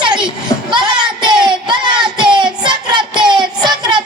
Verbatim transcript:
Bala